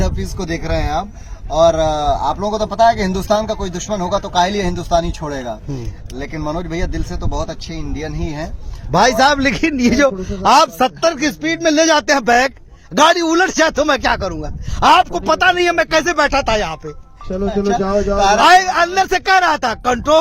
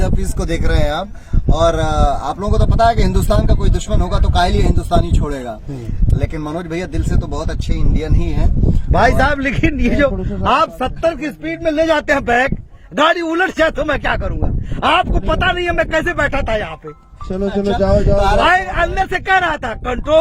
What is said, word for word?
Office को देख रहे हैं आप, और आप लोगों को तो पता है कि हिंदुस्तान का कोई दुश्मन होगा तो काहे लिए हिंदुस्तान ही छोड़ेगा, लेकिन मनोज भैया दिल से तो बहुत अच्छे इंडियन ही हैं भाई साहब। लेकिन ये जो आप सत्तर की स्पीड में ले जाते हैं बैग, गाड़ी उलट जाए तो मैं क्या करूंगा? आपको पता नहीं है मैं कैसे बैठा था यहाँ पे। चलो चलो जाओ जाओ। अंदर से कह रहा था कंट्रोल